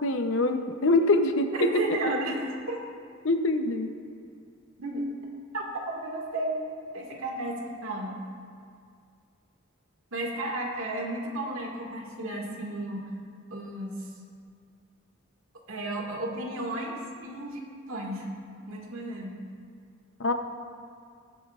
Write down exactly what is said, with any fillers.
Sim, eu, eu entendi. Entendi. Esse cartaz que fala. Mas, caraca, é muito bom, né? Compartilhar, assim, os, é, opiniões e indicações. Muito maneiro. Ah,